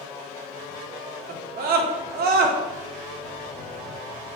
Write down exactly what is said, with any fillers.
(no speech)